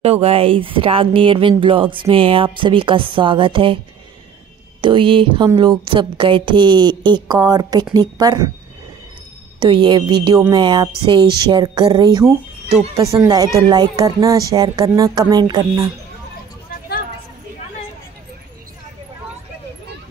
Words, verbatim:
Hello guys, रागनी Arvind blogs में आप सभी का स्वागत है। तो ये हम लोग सब गए थे एक और पिकनिक पर, तो ये वीडियो मैं आपसे शेयर कर रही हूँ। तो पसंद आए तो लाइक करना, शेयर करना, कमेंट करना।